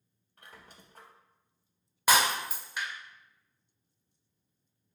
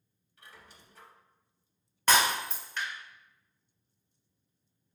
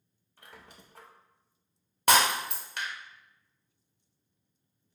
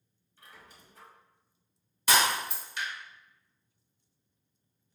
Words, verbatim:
(no speech)